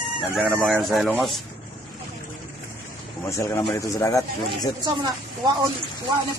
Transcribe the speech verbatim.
Nandiyan ka na ba ngayon sa Ilongos? Pumasal ka naman dito sa dagat? Sama na, waon, waon.